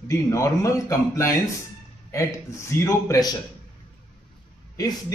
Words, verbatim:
the normal compliance at zero pressure. If the